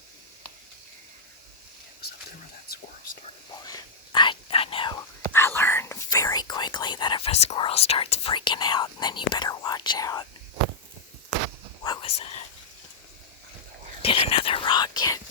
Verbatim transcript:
It was up there when that squirrel started barking. I, I know. I learned very quickly that if a squirrel starts freaking out, then you better watch out. What was that? Did another rock get